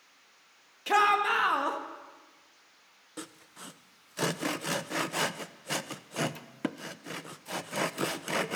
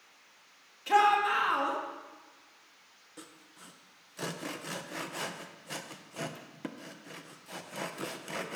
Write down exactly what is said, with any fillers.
Come out!